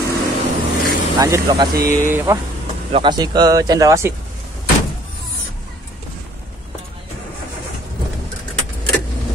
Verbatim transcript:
Lanjut lokasi apa? Lokasi ke Cendrawasih.